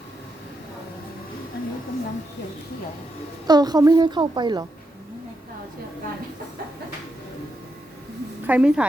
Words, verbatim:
อันนี้กำลังเขียวเขียวเออเขาไม่ให้เข้าไปเหรอไม่ให้เข้าเชื่อกันใครไม่ถ่าย